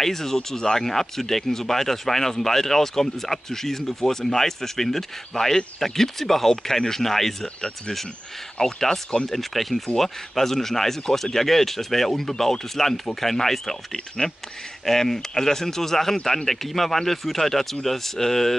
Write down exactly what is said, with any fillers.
Eise sozusagen abzudecken. Sobald das Schwein aus dem Wald rauskommt, es abzuschießen, bevor es im Mais verschwindet, weil da gibt es überhaupt keine Schneise dazwischen. Auch das kommt entsprechend vor, weil so eine Schneise kostet ja Geld. Das wäre ja unbebautes Land, wo kein Mais draufsteht. Ne? Ähm, also das sind so Sachen. Dann der Klimawandel führt halt dazu, dass äh,